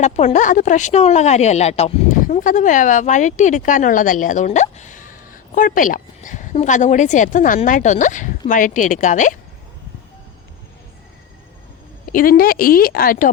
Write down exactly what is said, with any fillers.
കിടപ്പുണ്ട്. അത് പ്രശ്നമുള്ള കാര്യമല്ല കേട്ടോ, നമുക്കത് വഴറ്റിയെടുക്കാനുള്ളതല്ലേ, അതുകൊണ്ട് കുഴപ്പമില്ല. നമുക്കതും കൂടി ചേർത്ത് നന്നായിട്ടൊന്ന് വഴറ്റിയെടുക്കാവേ. ഇതിൻ്റെ ഈ